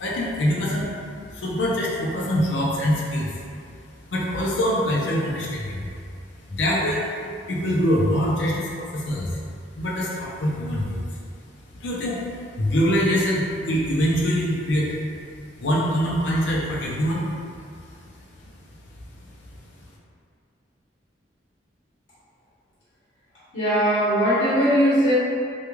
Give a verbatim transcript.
I think education should not just focus on jobs and skills, but also on cultural understanding. That way, people grow not just as professionals, but as thoughtful human beings. Do you think globalization will eventually create one common culture for everyone? Yeah, whatever you say.